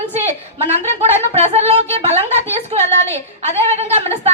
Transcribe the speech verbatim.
మనందరం కూడా ప్రజల్లోకి బలంగా తీసుకువెళ్ళాలి. అదే విధంగా మన